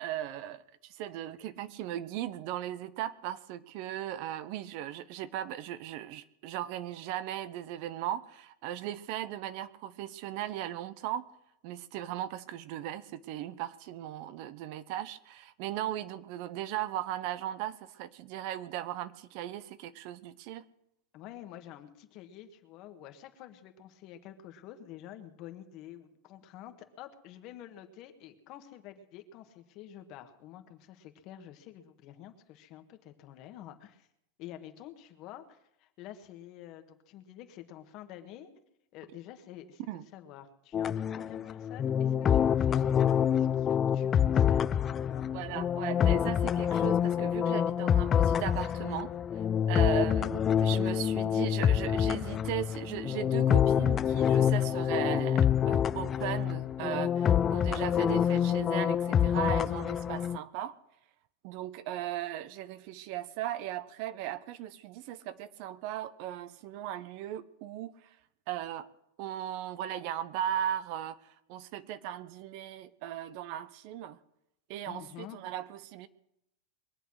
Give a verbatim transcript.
Heu, tu sais, de quelqu'un qui me guide dans les étapes parce que, heu, oui, je je j'ai pas je je je j'organise jamais des événements. Heu, je l'ai fait de manière professionnelle il y a longtemps, mais c'était vraiment parce que je devais, c'était une partie de mon de de mes tâches. Mais non, oui, donc donc déjà avoir un agenda, ça serait tu dirais ou d'avoir un petit cahier, c'est quelque chose d'utile? Ouais, moi j'ai un petit cahier, tu vois, où à chaque fois que je vais penser à quelque chose, déjà une bonne idée ou une contrainte, hop, je vais me le noter et quand c'est validé, quand c'est fait, je barre. Au moins comme ça c'est clair, je sais que j'oublie rien parce que je suis un peu tête en l'air. Et admettons, tu vois, là c'est heu, donc tu me disais que c'était en fin d'année. Heu, déjà c'est c'est de savoir, tu invites combien de personnes? Est-ce que tu le fais chez toi? Est-ce qu'il faut que tu réserves? Voilà, ouais, et ça c'est quelque chose parce que vu que j'habite dans un petit appartement, euh, je me suis dit, je, je- j'hésitais, c'est- je- j'ai deux copines qui je sais seraient euh, open, euh, ont déjà fait des fêtes chez elles, et cetera. Elles ont un espace sympa. Donc euh, j'ai réfléchi à ça et après, ben, après je me suis dit ça serait peut-être sympa, euh, sinon un lieu où euh, on voilà il y a un bar, euh, on se fait peut-être un dîner euh, dans l'intime et ensuite Mmh. on a la possibilité